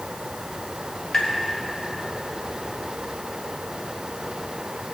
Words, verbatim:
(no speech)